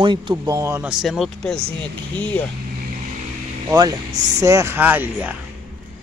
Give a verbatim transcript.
Muito bom, ó, nascendo outro pezinho aqui, ó. Olha, serralha.